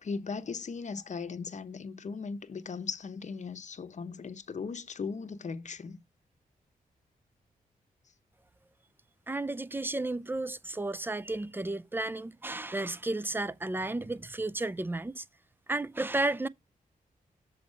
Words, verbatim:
Feedback is seen as guidance and the improvement becomes continuous, so confidence grows through the correction. And education improves foresight in career planning, where skills are aligned with future demands and preparedness